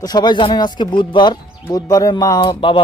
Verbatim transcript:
তো সবাই জানেন আজকে বুধবার, বুধবারে মা বাবা